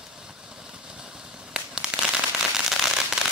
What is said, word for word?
(no speech)